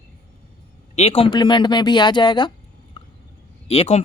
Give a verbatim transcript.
A complement में भी आ जाएगा, ए